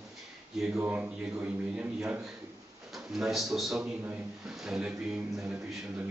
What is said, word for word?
Jego, Jego imieniem, jak najstosowniej, naj, najlepiej, najlepiej się do